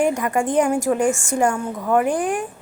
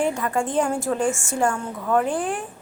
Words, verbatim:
ঢাকা দিয়ে আমি চলে এসেছিলাম ঘরে।